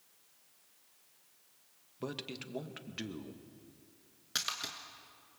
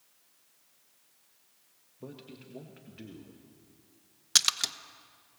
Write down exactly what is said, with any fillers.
But it won't do.